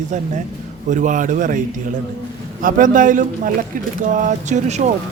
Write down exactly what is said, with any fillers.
തന്നെ ഒരുപാട് വെറൈറ്റികളുണ്ട്. അപ്പോൾ എന്തായാലും നല്ല കിടക്കാച്ചൊരു ഷോപ്പ്